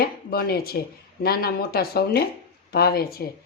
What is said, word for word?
બને છે, નાના મોટા સૌને ભાવે છે।